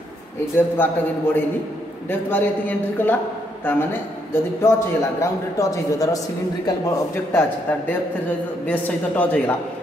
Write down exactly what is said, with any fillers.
ये डेप्थ बार टाक बढ़ेली डेप्थ बार ये एंट्री कला ताने जदि टच होगा ग्राउंड रे टच हो धर सिलिंड्रिकल ऑब्जेक्ट अच्छे तार डेप्थ बेस सहित टच होगा